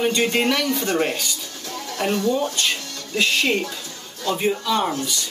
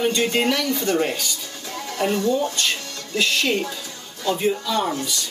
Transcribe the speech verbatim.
And do day nine for the rest. And watch the shape of your arms.